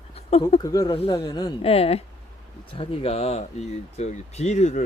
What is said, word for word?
그, 그거를 하려면은 네. 자기가 이 저기 비료를